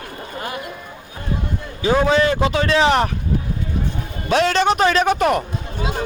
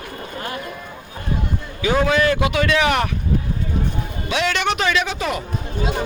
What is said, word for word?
কেউ ভাই কত এটা ভাই, এটা কত এটা কত